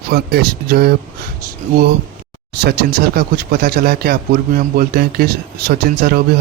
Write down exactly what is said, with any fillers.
जो है वो सचिन सर का कुछ पता चला है क्या? पूर्व में हम बोलते हैं कि सचिन सर अभी